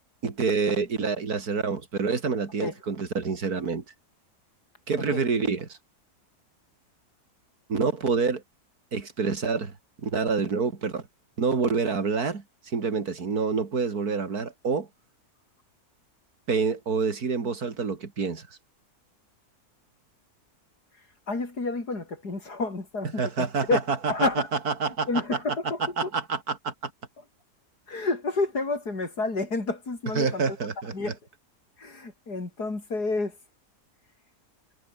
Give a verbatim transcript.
y, te, y, la, y la cerramos, pero esta me la tienes que contestar sinceramente. ¿Qué okay. preferirías? ¿No poder expresar nada de nuevo? Perdón, no volver a hablar, simplemente así, no, no puedes volver a hablar, o, o decir en voz alta lo que piensas. Ay, es que ya digo lo que pienso, honestamente. Luego se me sale, entonces no le contesto también. Entonces,